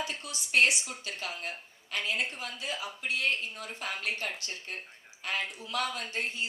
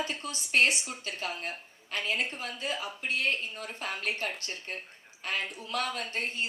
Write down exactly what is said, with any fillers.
அதுக்கு ஸ்பேஸ் கொடுத்துருக்காங்க. அண்ட் எனக்கு வந்து அப்படியே இன்னொரு ஃபேமிலி கிடச்சிருக்கு. அண்ட் உமா வந்து ஹீ